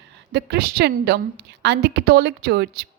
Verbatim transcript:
the Christendom, and the Catholic Church.